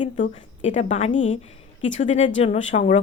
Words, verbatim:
কিন্তু এটা বানিয়ে কিছুদিনের জন্য সংরক্ষণ